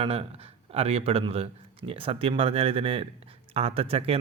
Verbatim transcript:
ആണ് അറിയപ്പെടുന്നത്. സത്യം പറഞ്ഞാൽ ഇതിന് ആത്തച്ചക്ക